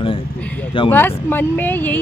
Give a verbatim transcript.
क्या बस मन में यही